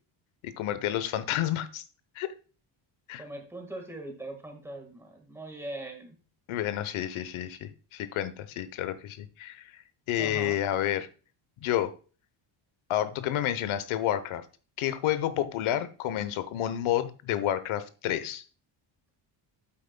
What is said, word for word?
Y comerte a los fantasmas. Comer puntos y evitar fantasmas. Muy bien. Bueno, sí, sí, sí, sí. Sí cuenta, sí, claro que sí. Eh, Ajá. a ver, yo, ahora tú que me mencionaste Warcraft, ¿qué juego popular comenzó como un mod de Warcraft tres?